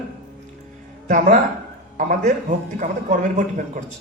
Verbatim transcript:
তা আমরা আমাদের ভক্তি আমাদের কর্মের উপর ডিপেন্ড করছে।